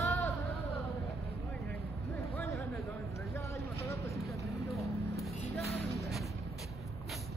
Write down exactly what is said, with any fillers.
前に入んないとダメですね。いやー、今下がった瞬間に右の違うんだよ。